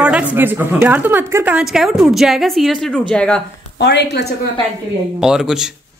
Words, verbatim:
Products गिर यार, तू मत कर, कांच का है वो, टूट जाएगा, सीरियसली टूट जाएगा। और एक क्लचर को मैं पहन के भी आई हूँ। और कुछ